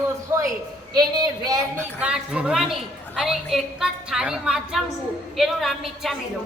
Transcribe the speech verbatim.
હોય એને વેરની ગાંઠ છોડવાની અને એક જ થાળીમાં જમવું એનું નામ મિચ્છામી.